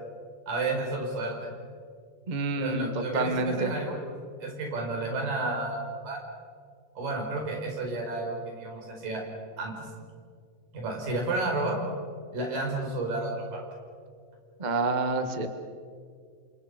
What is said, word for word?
a veces es solo suerte. Lo, Mm, lo- lo que sí muestran totalmente. algo es que cuando le van a, a- o bueno, creo que eso ya era algo que, digamos, se hacía antes, que cuando- si le fueran a robar, la- lanzan su celular a otra parte. Ah, sí.